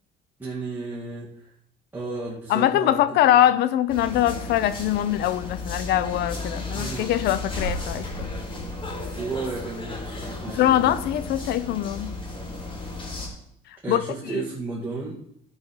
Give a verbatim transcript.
يعني اه عامة بصراحة. بفكر اقعد مثلا، ممكن النهارده اقعد اتفرج على سيزون واحد من الاول مثلا، ارجع ورا كده فاهمة؟ بس كده كده مش هبقى فاكراه فقشطة. وانا كمان في بصراحة. رمضان صحيح اتفرجت عليه في رمضان. آه، شفت ايه برضه. في رمضان؟